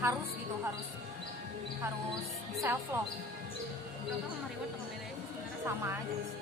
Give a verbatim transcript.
harus gitu, harus harus self love. Kalau sama reward sama beda sebenarnya sama aja sih.